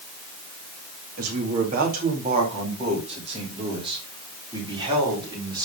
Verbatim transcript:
As we were about to embark on boats at Saint Louis, we beheld in the